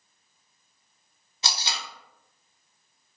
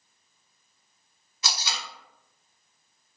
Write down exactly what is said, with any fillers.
(no speech)